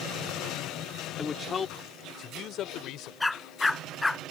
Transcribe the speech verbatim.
which help you to use up the resource.